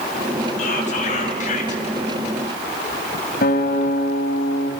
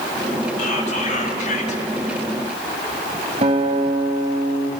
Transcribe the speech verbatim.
Uh, Toyota, Kate.